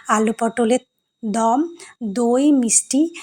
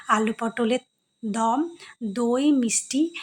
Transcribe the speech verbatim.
আলু পটলের দম, দই, মিষ্টি